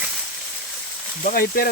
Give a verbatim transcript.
बघा ही पेरा